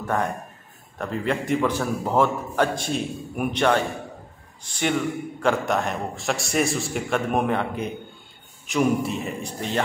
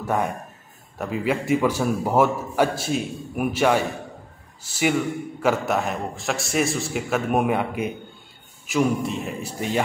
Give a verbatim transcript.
होता है, तभी व्यक्ति पर्सन बहुत अच्छी ऊंचाई सिर करता है, वो सक्सेस उसके कदमों में आके चूमती है। इसलिए